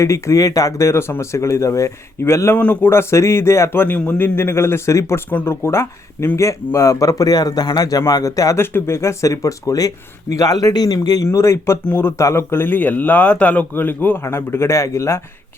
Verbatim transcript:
I D create ಆಗದೇ ಇರೋ ಸಮಸ್ಯೆಗಳಿದ್ದಾವೆ. ಇವೆಲ್ಲವನ್ನು ಕೂಡ ಸರಿ ಇದೆ ಅಥವಾ ನೀವು ಮುಂದಿನ ದಿನಗಳಲ್ಲಿ ಸರಿಪಡಿಸ್ಕೊಂಡ್ರೂ ಕೂಡ ನಿಮಗೆ ಬರ ಪರಿಹಾರದ ಹಣ ಜಮಾ ಆಗುತ್ತೆ. ಆದಷ್ಟು ಬೇಗ ಸರಿಪಡಿಸ್ಕೊಳ್ಳಿ. ಈಗ ಆಲ್ರೆಡಿ ನಿಮಗೆ ಇನ್ನೂರ ಇಪ್ಪತ್ತ್ಮೂರು ತಾಲೂಕುಗಳಲ್ಲಿ ಎಲ್ಲ ತಾಲೂಕುಗಳಿಗೂ ಹಣ ಬಿಡುಗಡೆ ಆಗಿಲ್ಲ.